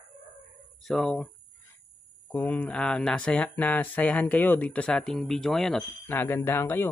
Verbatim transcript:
So, kung uh, nasaya, nasayahan kayo dito sa ating video ngayon at nagandahan kayo,